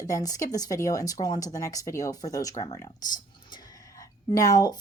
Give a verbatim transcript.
then skip this video and scroll on to the next video for those grammar notes. Now,